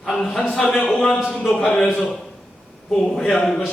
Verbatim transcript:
단 한 사람의 억울한 죽음도 가려해서 보호해야 하는 것입니다.